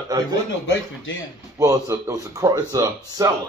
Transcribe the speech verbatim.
It wasn't no basement then. Well, it's a it was a car. It's a cellar.